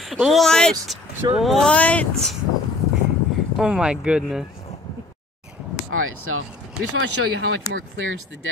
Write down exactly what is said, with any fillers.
What? Short what? Oh my goodness. Alright, so we just want to show you how much more clearance the deck